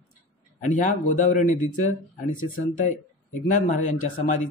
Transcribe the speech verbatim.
आणि ह्या गोदावरी नदीचं आणि श्री संत एकनाथ महाराजांच्या समाधी